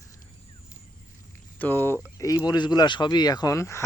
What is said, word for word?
তো এই মরিচগুলা সবই এখন